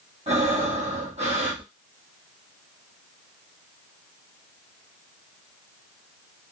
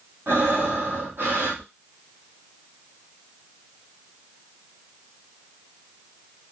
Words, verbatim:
(no speech)